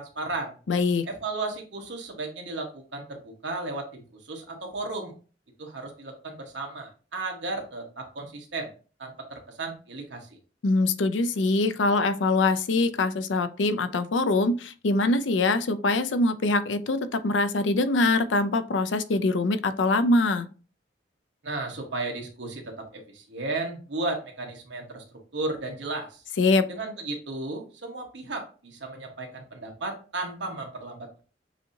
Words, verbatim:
Transparan. Baik. Evaluasi khusus sebaiknya dilakukan terbuka lewat tim khusus atau forum. Itu harus dilakukan bersama agar tetap konsisten tanpa terkesan pilih kasih. Hmm, setuju sih, kalau evaluasi kasus lewat tim atau forum, gimana sih ya supaya semua pihak itu tetap merasa didengar tanpa proses jadi rumit atau lama? Nah, supaya diskusi tetap efisien, buat mekanisme yang terstruktur dan jelas. Sip. Dengan begitu, semua pihak bisa menyampaikan pendapat tanpa memperlambat.